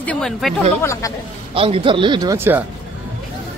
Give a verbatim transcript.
Demen, betul lo ulang kan? Ang gitar lihat macam.